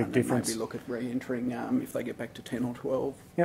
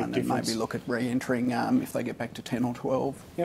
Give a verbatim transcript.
and maybe look at re-entering um, if they get back to ten or twelve. Yep.